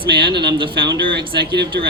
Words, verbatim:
Man, and I'm the founder, executive director